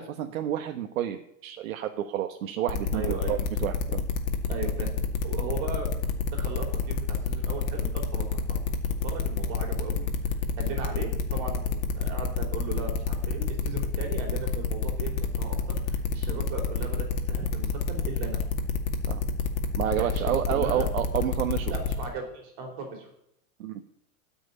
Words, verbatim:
اصلا كام واحد مقيم، مش اي حد وخلاص، مش واحد اتنين ايوه ايوه مية واحد. ايوه فاهم. هو هو بقى دخل لقطه التفكير بتاع السيزون الاول حلو، ده خلاص اتفرج الموضوع عجبه قوي، قلنا عليه طبعا، قعدنا نقول له لا مش عارف ايه. السيزون الثاني قلنا ان الموضوع فيه بصراحه اكتر، الشباب بقى كلها بدات تستهل بالمسلسل الا انا. ما عجبكش او او او او, أو مطنشه؟ لا مش ما عجبنيش، انا مطنشه.